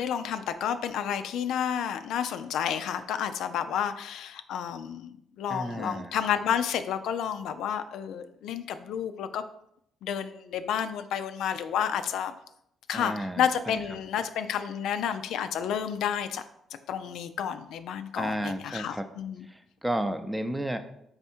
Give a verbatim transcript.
ได้ลองทำแต่ก็เป็นอะไรที่น่าน่าสนใจค่ะก็อาจจะแบบว่าเอ่อลอองลองาทำงานบ้านเสร็จแล้วก็ลองแบบว่าเออเล่นกับลูกแล้วก็เดินในบ้านวนไปวนมาหรือว่าอาจจะอาค่ะน่าจะเป็นใช่ครับน่าจะเป็นคำแนะนำที่อาจจะเริ่มได้จากจากตรงนี้ก่อนในบ้านก่อนอะไรอาอย่างเงี้ยค่ะใช่ครับอืมก็ในเมื่อ